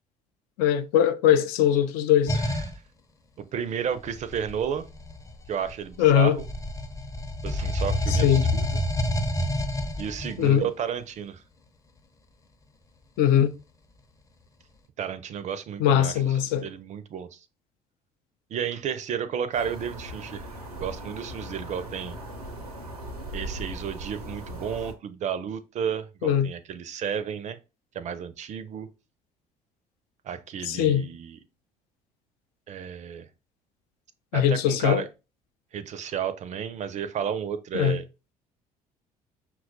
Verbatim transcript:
É, qua- quais que são os outros dois? O primeiro é o Christopher Nolan, que eu acho ele Aham, bizarro, assim, só filme sim. absurdo. E o segundo é o Uhum, Tarantino. uhum. Tarantino eu gosto muito também, Massa, acho os filmes massa. dele muito bons. E aí, em terceiro, eu colocaria o David Fincher. Gosto muito dos filmes dele, igual tem esse aí, Zodíaco, muito bom, Clube da Luta, igual tem Hum, aquele Seven, né? Que é mais antigo. sim. Aquele. é, A Até rede com um social? cara. Rede social também, mas eu ia falar um outro, É. é